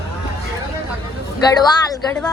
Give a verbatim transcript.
Garhwal Garhwal